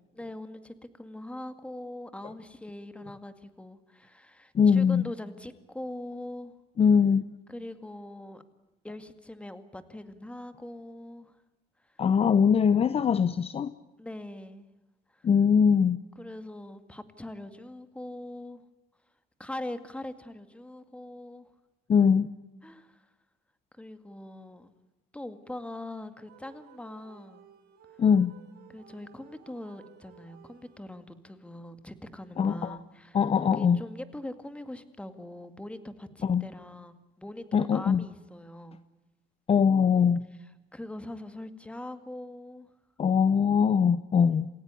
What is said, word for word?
네, 오늘 재택근무하고 아홉 시에 일어나가지고 출근 음, 도장 찍고 음. 그리고 열 시쯤에 오빠 퇴근하고 아, 오늘 회사 가셨었어? 네, 음, 그래서 밥 차려주고 카레 카레 차려주고 음, 그리고 또 오빠가 그 작은 방 음. 그 저희 컴퓨터 있잖아요. 컴퓨터랑 노트북 재택하는 어, 방. 어, 어, 거기 어, 좀 예쁘게 꾸미고 싶다고 모니터 어, 어, 받침대랑 어, 모니터 어, 암이 있어요. 어, 어, 그거 사서 설치하고 어, 어.